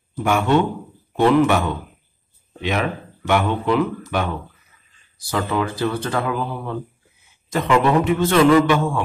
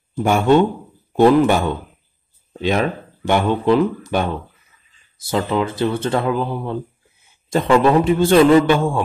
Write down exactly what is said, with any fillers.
বাহু কোন বাহু ইয়াৰ বাহু কোন বাহু শৰ্তমতে ত্ৰিভুজটা সৰ্বসম হল তে সৰ্বসম ত্ৰিভুজৰ অনুৰূপ বাহু